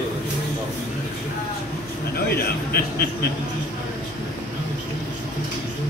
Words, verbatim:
I know you don't.